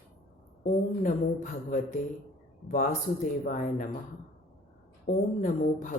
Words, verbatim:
ओम नमो भगवते वासुदेवाय नमः। ओम नमो भगवते